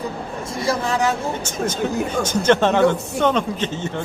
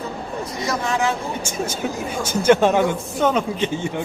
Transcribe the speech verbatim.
진정하라고? 진정하라고 써놓은 게 이렇게.